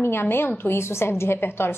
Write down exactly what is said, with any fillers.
alinhamento, isso serve de repertório